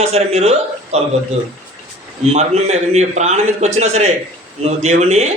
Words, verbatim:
సరే మీరు తొలగొద్దు. మరణం మీ ప్రాణం మీదకి వచ్చినా సరే నువ్వు దేవుని